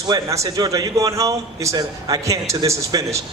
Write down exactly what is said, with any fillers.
Sweating. I said, George, are you going home? He said, I can't till this is finished.